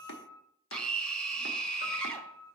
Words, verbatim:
(no speech)